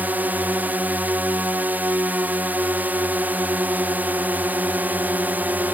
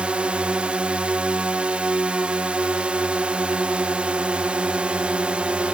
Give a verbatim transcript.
(no speech)